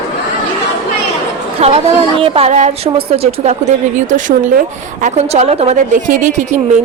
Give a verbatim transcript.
খাওয়া দাওয়া নিয়ে পাড়ার সমস্ত জেঠু কাকুদের রিভিউ তো শুনলে, এখন চলো তোমাদের দেখিয়ে দিই কী কী মেনু